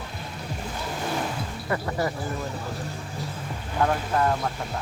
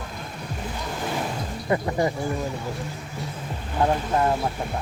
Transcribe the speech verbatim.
Parang sa Masaka.